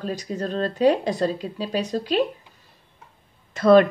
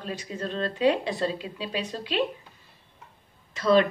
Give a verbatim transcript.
chocolates की ज़रूरत है, सॉरी कितने पैसों की, थर्टी